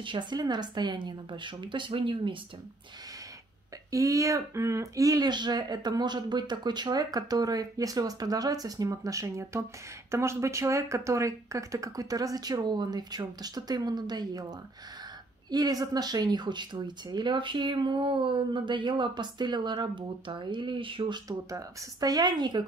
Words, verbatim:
сейчас или на расстоянии на большом, то есть вы не вместе. И, или же это может быть такой человек, который, если у вас продолжаются с ним отношения, то это может быть человек, который как-то какой-то разочарованный в чем-то, что-то ему надоело. Или из отношений хочет выйти, или вообще ему надоела, опостылила работа, или еще что-то. В состоянии, как